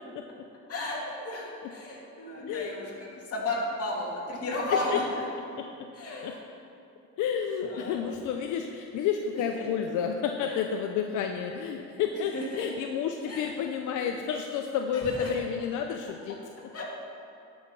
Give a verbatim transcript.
Да, я уже как собака Павлова тренировала. Ну что, видишь, видишь, какая польза от этого дыхания? И муж теперь понимает, что с тобой в это время не надо шутить.